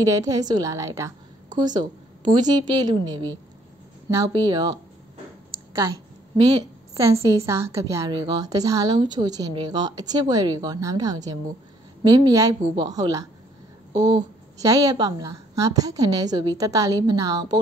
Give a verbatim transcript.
တဲ့ထဲဆူလာလိုက်တာခုဆိုဘူးကြီးပြေးလူနေပြီနောက်ပြီးတော့ကဲမင်းစံစီစားကြပြတွေကတခြားလုံးချိုချင်တွေကအချစ်ပွဲတွေကနားမထောင်ခြင်းဘူးမင်းမရိုက်ဘူးပေါ့ဟုတ်လားအိုးရိုက်ရပါမလားငါဖက်ခံနေဆိုပြီးတတလေးမနာအောင်